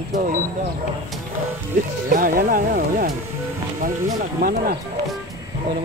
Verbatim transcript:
Ito, yun daw. Yan, yan na, yan, yan. Kemana na, kemana na?